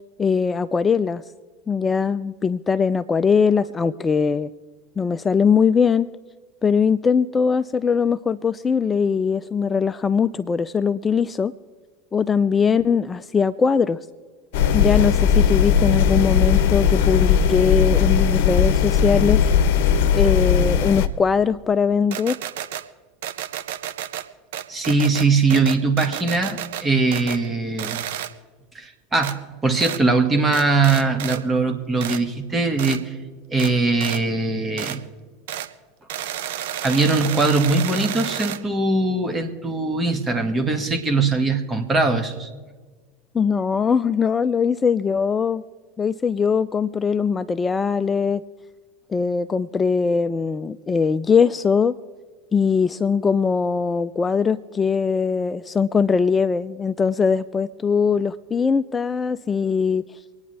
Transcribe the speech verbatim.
Eh, acuarelas, ya pintar en acuarelas, aunque no me salen muy bien, pero intento hacerlo lo mejor posible y eso me relaja mucho, por eso lo utilizo. O también hacía cuadros. Ya no sé si tuviste en algún momento que publiqué en mis redes sociales eh, unos cuadros para vender. Sí, sí, sí, yo vi tu página. eh, Ah, por cierto, la última, lo, lo- lo que dijiste, eh, eh, habían unos cuadros muy bonitos en tu, en tu Instagram. Yo pensé que los habías comprado esos. No, no, lo hice yo, lo hice yo, compré los materiales, eh, compré mm, eh, yeso y son como cuadros que son con relieve, entonces después tú los pintas y,